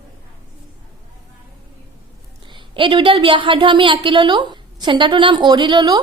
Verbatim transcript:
এই দুইডাল ব্যাসাৰ্ধ আমি আঁকি ললো, চেণ্টাৰটোৰ নাম অ' দি ললো।